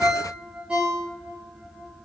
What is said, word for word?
(no speech)